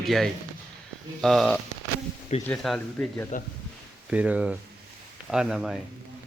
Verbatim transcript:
ਗਿਆ ਏ ਪਿਛਲੇ ਸਾਲ ਵੀ ਭੇਜਿਆ ਤਾਂ ਫਿਰ ਆ ਨਵਾਂ ਏ